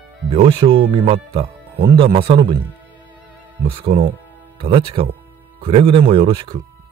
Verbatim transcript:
病床を見舞った本田正信に、息子の忠親をくれぐれもよろしく